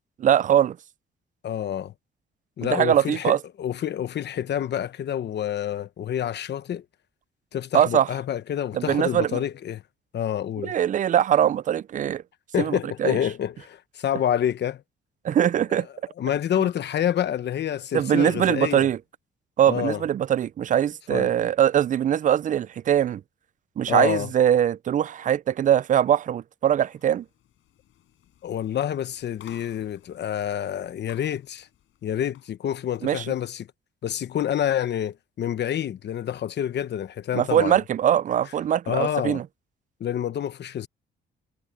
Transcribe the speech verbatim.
لا خالص. اه. لا، ودي حاجة وفي الح... لطيفة اصلا. وفي وفي الحيتان بقى كده و... وهي على الشاطئ، تفتح اه بقها صح. بقى كده طب وتاخد بالنسبة ل... البطاريق ايه. اه، قول. ليه ليه لا حرام، بطريق ايه، سيب البطريق تعيش. صعبوا عليك ها. ما دي دورة الحياة بقى، اللي هي طب السلسلة بالنسبة الغذائية. للبطاريق، اه بالنسبة اه، للبطاريق مش عايز ت- اتفضل. قصدي بالنسبة قصدي للحيتان، مش عايز اه آه، تروح حتة كده فيها بحر وتتفرج على الحيتان. والله، بس دي بتبقى، يا ريت، يا ريت يكون في منطقة فيها ماشي. حيتان، بس يك- بس يكون انا يعني من بعيد، لان ده خطير جدا الحيتان ما فوق طبعا. المركب، اه ما فوق المركب او اه، السفينة. لان الموضوع ما فيهوش